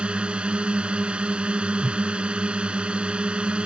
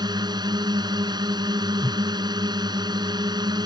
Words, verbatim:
(no speech)